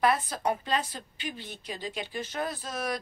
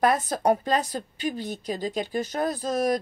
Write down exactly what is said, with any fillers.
passe en place publique de quelque chose